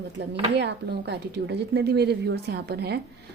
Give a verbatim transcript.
मतलब नहीं है। आप लोगों का एटीट्यूड है, जितने भी मेरे व्यूअर्स यहाँ पर हैं